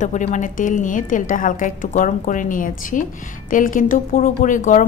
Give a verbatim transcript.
পরিমাণে তেল নিয়ে তেলটা হালকা একটু গরম করে নিয়েছি। তেল কিন্তু পুরোপুরি গরম